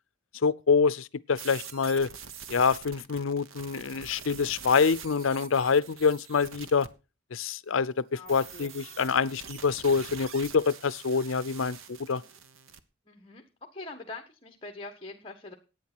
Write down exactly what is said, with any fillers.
So groß, es gibt da vielleicht mal, ja, fünf Minuten, äh, stilles Schweigen und dann unterhalten wir uns mal wieder. Das also, da bevorzuge ich dann eigentlich lieber so so 'ne ruhigere Person, ja, wie mein Bruder. Mhm. Okay, dann bedanke ich mich bei dir auf jeden Fall für